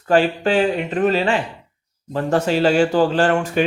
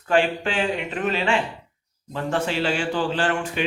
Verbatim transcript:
उसका एक पे इंटरव्यू लेना है, बंदा सही लगे तो अगला राउंड